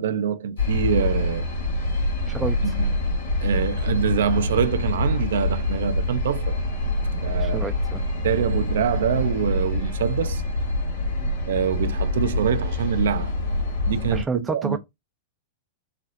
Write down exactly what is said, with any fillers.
ده اللي هو كان فيه آه، شرايط. آه، ده ده ابو شرايط ده كان عندي، ده ده احنا ده كان طفره. ده شرايط صح. تاري ابو دراع ده و- ومسدس، آه، وبيتحط له شرايط عشان اللعب. دي كانت عشان تسطر.